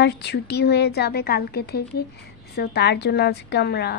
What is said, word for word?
আর ছুটি হয়ে যাবে কালকে থেকে, সো তার জন্য আজকে আমরা